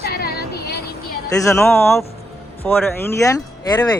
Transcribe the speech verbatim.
There is a no off for Indian Airway.